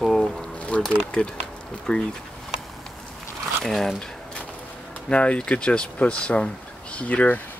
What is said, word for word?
hole where they could breathe. And now you could just put some heater